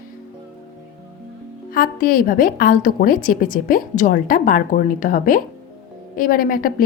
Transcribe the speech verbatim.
হাত দিয়ে এইভাবে আলতো করে চেপে চেপে জলটা বার করে নিতে হবে। এবারে আমি একটা